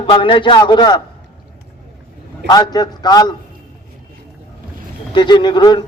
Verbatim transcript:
बघण्याच्या अगोदर आज काल त्याची निगडून